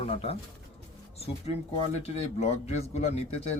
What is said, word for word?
supreme কোয়ালিটির এই block ড্রেসগুলো নিতে চাইলে